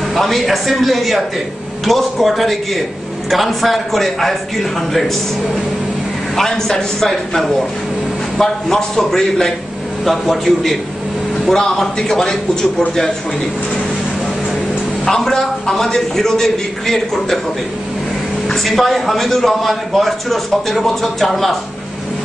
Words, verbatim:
আমি অ্যাসেম্বলি এরিয়াতে ক্লোজ কোয়ার্টারে গিয়ে গান ফায়ার করে I have killed hundreds. I am satisfied with my work, but not so brave like that what you did. ওরা আমার থেকে অনেক উঁচু পর্যায়ের সৈনিক। আমরা আমাদের হিরোদের রিক্রিয়েট করতে হবে। সিপাহী হামিদুর রহমানের বয়স ছিল সতেরো বছর চার মাস।